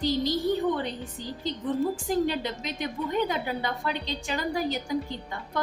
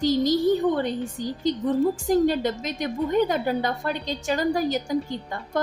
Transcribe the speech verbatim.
ਧੀਮੀ ਹੀ ਹੋ ਰਹੀ ਸੀ ਕਿ ਗੁਰਮੁਖ ਸਿੰਘ ਨੇ ਡੱਬੇ ਤੇ ਬੂਹੇ ਦਾ ਡੰਡਾ ਫੜ ਕੇ ਚੜਨ ਦਾ ਯਤਨ ਕੀਤਾ।